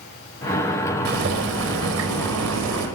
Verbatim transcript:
(no speech)